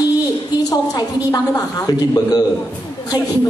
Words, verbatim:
พี่พี่โชคชัยที่นี่บ้างหรือเปล่าคะเคยกินเบอร์เกอร์เคยกิน